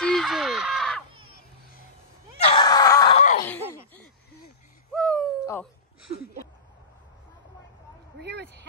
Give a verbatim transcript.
Easy. No! Oh. We're here with